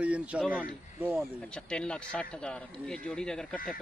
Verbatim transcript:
इंशाल्लाह दोवां दी। अच्छा तीन लाख साठ हजार ये जोड़ी दे अगर इकट्ठे